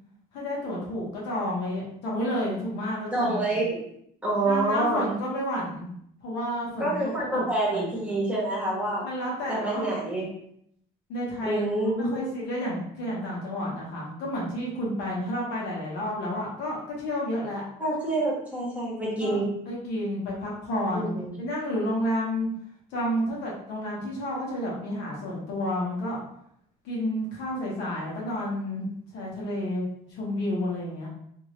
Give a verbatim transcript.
ถ้าได้ตั๋วถูกก็จองไว้จองไว้เลยถูกมากแล้วจองไว้อ๋อหน้าหน้าฝนก็ไม่หวั่นเพราะว่าฝนก็คือค่อยมาแพลนอีกทีใช่ไหมคะว่ามันแล้วแต่ว่าจะไปไหนในไทอืยไม่ค่อยมซีเรียสอย่างคืออย่างต่างจังหวัดอะค่ะก็เหมือนที่คุณไปถ้าเราไปหลายๆรอบแล้วอะก็ก็เที่ยวเยอะแล้วก็เที่ยวใช่ใช่ไปก็กินไปกินไปพักผ่ออืนไปมนั่งอยู่โรงแรมจองถ้าเกิดโรงแรมที่ชอบก็จะแบบมีหาดส่วนตัวมันก็กินข้าวสายๆแล้วก็นอนชายทะเลชมวิวอะไรอย่างเงี้ย